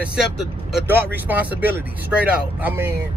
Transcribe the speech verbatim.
accept the adult responsibility straight out. I mean,